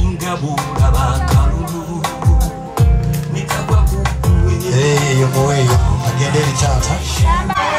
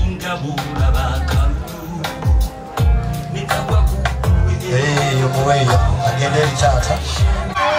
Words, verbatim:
Hey, yo, boy, I'm getting it,